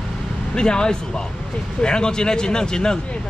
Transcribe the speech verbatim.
你听我意思无？哎，咱讲真诶真软真软。